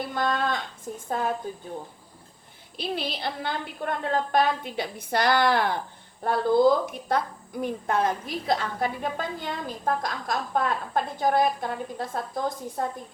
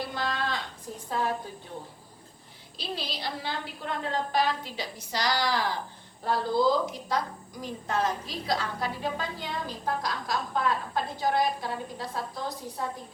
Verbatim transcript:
lima sisa tujuh. Ini enam dikurang delapan tidak bisa. Lalu kita minta lagi ke angka di depannya, minta ke angka empat. empat dicoret karena dipinta satu, sisa tiga.